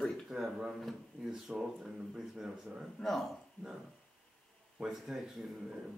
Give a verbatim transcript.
street. Could everyone use salt and breathe without soda? No. No. What's the case?